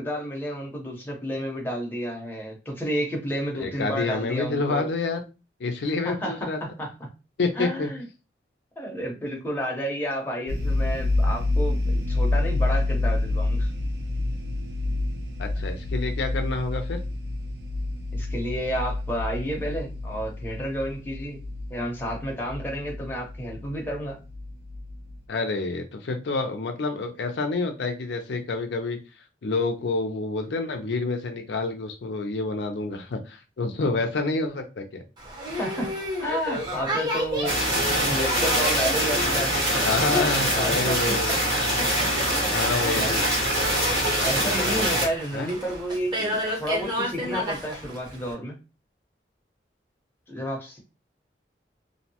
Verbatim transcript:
डाल मिले उनको दूसरे प्ले में भी डाल दिया है, तो फिर एक ही प्ले में दो तीन बार डाल दिया दिलवा दो यार, इसलिए मैं पूछ रहा था। अरे बिल्कुल आ जाइए आप, आइए तो मैं आपको छोटा नहीं बड़ा किरदार दिलवाऊंगा। अच्छा, इसके लिए क्या करना होगा फिर? इसके लिए आप आइए पहले और थिएटर ज्वाइन कीजिए, फिर हम साथ में काम करेंगे, तो मैं आपकी हेल्प भी करूंगा। अरे तो फिर तो मतलब ऐसा नहीं होता है कि जैसे कभी कभी लोगों को वो बोलते हैं ना, भीड़ में से निकाल के उसको ये बना दूंगा तो, तो वैसा नहीं हो सकता क्या? आपने तो मेरे को तो डायलॉग याद दिला दिया। हाँ, अरे वो- हाँ वो यार, ऐसा नहीं होता है जनरली, पर वो ये कि Pero los थोड़ा que बहुत no तो hacen सीखना nada. पड़ता है शुरुआती दौर में। तो जब आप सी-